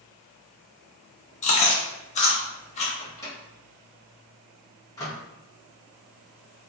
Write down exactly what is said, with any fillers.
(no speech)